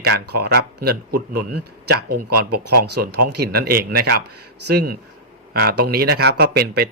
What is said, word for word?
การขอรับเงินอุดหนุนจากองค์กรปกครองส่วนท้องถิ่นนั่นเองนะครับซึ่งตรงนี้นะครับก็เป็นไป